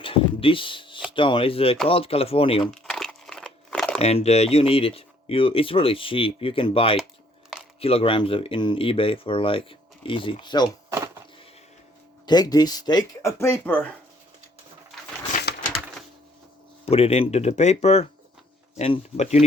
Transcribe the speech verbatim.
this stone is uh, called Californium, and uh, you need it. You it's really cheap. You can buy it kilograms of in eBay for like easy. So take this, take a paper, put it into the paper, and but you need